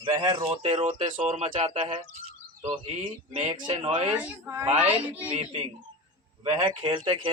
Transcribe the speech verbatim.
वह रोते रोते शोर मचाता है, तो he makes a noise while weeping. वह खेलते खेलते